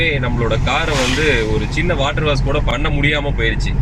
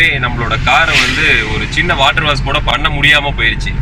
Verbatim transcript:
நம்மளோட காரை வந்து ஒரு சின்ன வாட்டர் வாஷ் கூட பண்ண முடியாம போயிருச்சு.